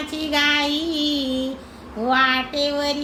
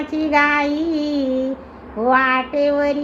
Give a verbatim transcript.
गाई वाटेवरी